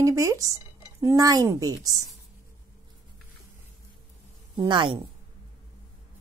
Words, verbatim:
many beads? nine beads. nine.